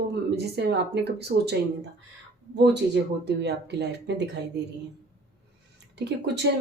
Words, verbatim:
जिसे आपने कभी सोचा ही नहीं था, वो चीज़ें होती हुई आपकी लाइफ में दिखाई दे रही हैं। ठीक है, कुछ